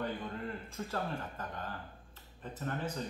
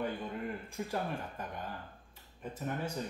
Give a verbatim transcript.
이거를 출장을 갔다가 베트남에서